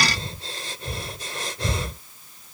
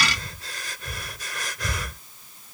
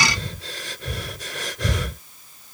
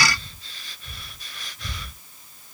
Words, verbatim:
(no speech)